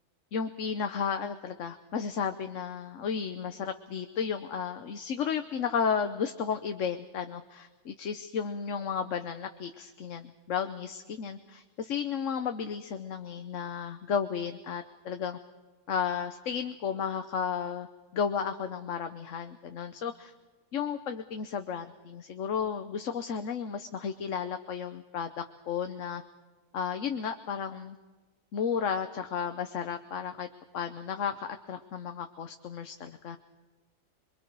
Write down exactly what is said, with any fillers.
Yung pinaka-ano talaga, masasabi na, "Uy, masarap dito." Yung, ah, y- siguro yung pinakagusto kong ibenta 'no, which is yung yung mga banana cakes, ganyan, brownies, ganyan. Kasi yun yung mga mabilisan lang, eh, na gawin at talagang, ah, sa tingin ko makakagawa ako ng maramihan, gano'n. So, yung pagdating sa branding, siguro gusto ko sana yung mas makikilala pa yung product ko na, ah, yun nga, parang mura tsaka masarap para kahit papaano nakaka-attract ng mga customers talaga.